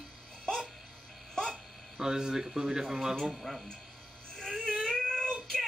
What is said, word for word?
Oh, this is a completely different level.